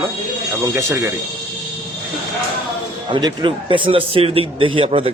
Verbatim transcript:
এবং গ্যাসের গাড়ি। আমি একটু প্যাসেঞ্জার সিট দিক দেখি আপনাদের।